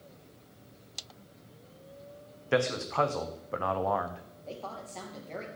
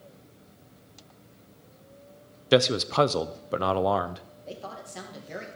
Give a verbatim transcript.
Jessie was puzzled, but not alarmed. They thought it sounded very